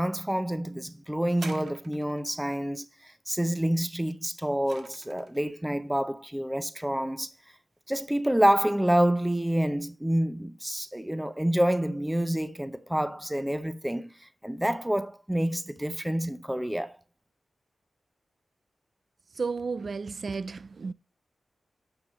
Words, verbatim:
transforms into this glowing world of neon signs, sizzling street stalls, uh, late night barbecue restaurants, just people laughing loudly and mm, s- you know enjoying the music and the pubs and everything. And that's what makes the difference in Korea. So well said.